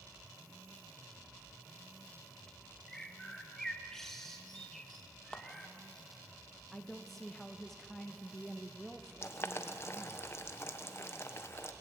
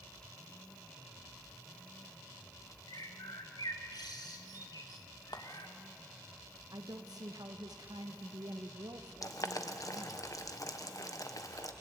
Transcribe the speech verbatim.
I don't see how his kind can be any real.